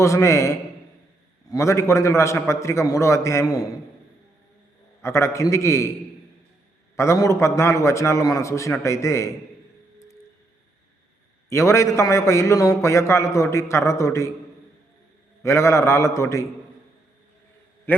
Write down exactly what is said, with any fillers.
కోసమే మొదటి కొరింథీయులకు రాసిన పత్రిక మూడో అధ్యాయము అక్కడ కిందికి పదమూడు పద్నాలుగు వచనాల్లో మనం చూసినట్టయితే, ఎవరైతే తమ యొక్క ఇల్లును కొయ్యకాలతోటి, కర్రతోటి, వెలగల రాళ్లతోటి